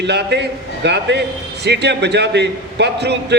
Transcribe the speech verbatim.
लाते गाते सीटियां बजाते पत्थरों